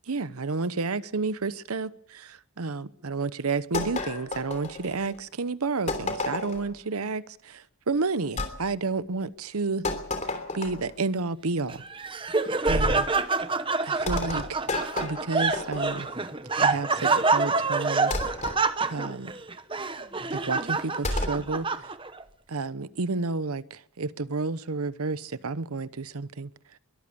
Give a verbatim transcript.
Yeah, I don't want you asking me for stuff. Um, I don't want you to ask me to do things. I don't want you to ask, can you borrow things? I don't want you to ask for money. I don't want to be the end all be all. Um, I feel like because um, I have such a hard time um, like watching people struggle, um, even though like if the roles were reversed, if I'm going through something,